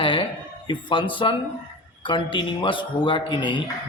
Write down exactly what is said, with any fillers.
है कि function continuous होगा कि नहीं।